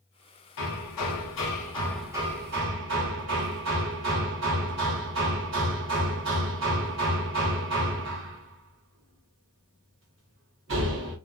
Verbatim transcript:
(no speech)